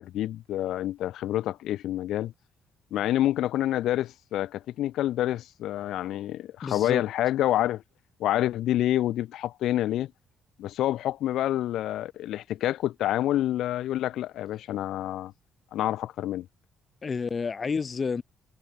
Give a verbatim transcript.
جديد، آه، انت خبرتك ايه في المجال؟ مع اني ممكن اكون انا دارس آه، كتكنيكال، دارس آه، يعني خبايا بالظبط. الحاجه، وعارف وعارف دي ليه ودي بتحط هنا ليه. بس هو بحكم بقى ال- الاحتكاك والتعامل، آه، يقول لك لا يا باشا، انا انا اعرف اكتر منك. آه، عايز